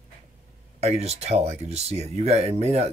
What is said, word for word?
I can just tell. I can just see it. You guys, it may not